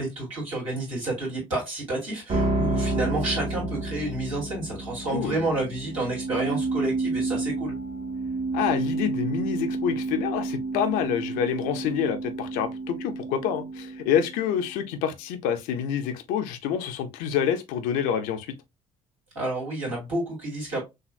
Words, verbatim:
et Tokyo qui organise des ateliers participatifs où finalement chacun peut créer une mise en scène. Ça transforme Cool. vraiment la visite en expérience collective et ça, c'est cool. Ah, l'idée des mini-expos éphémères, là, c'est pas mal. Je vais aller me renseigner, là, peut-être partir à Tokyo, pourquoi pas, hein. Et est-ce que ceux qui participent à ces mini-expos, justement, se sentent plus à l'aise pour donner leur avis ensuite? Alors oui, il y en a beaucoup qui disent qu'à